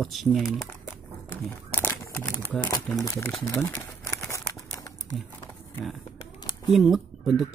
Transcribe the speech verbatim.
pouchnya ini ya, dibuka dan bisa disimpan ya. Nah, imut bentuk